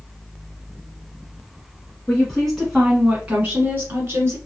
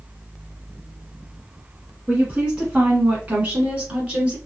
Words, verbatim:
Will you please define what gumption is, Aunt Jimsie?